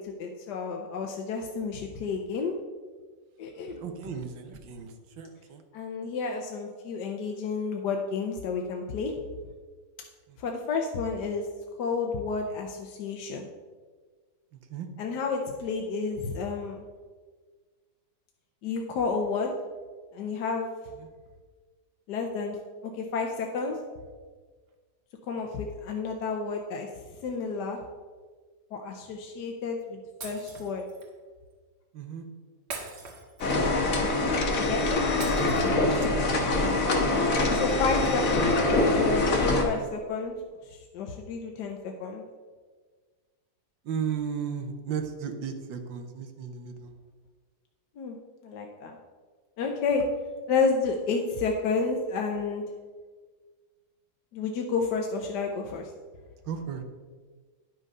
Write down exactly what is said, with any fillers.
a bit, so I was suggesting we should play a game. Oh, games. I love games. Sure, okay. And here are some few engaging word games that we can play. For the first one, it is called word association. Okay. And how it's played is um, you call a word and you have less than okay five seconds to come up with another word that is similar or associated with the first word. Mm-hmm. So five seconds, five seconds, or should we do ten seconds? Mm, let's do eight seconds. Meet me in the middle. Hmm, I like that. Okay, let's do eight seconds. And would you go first or should I go first? Go for it.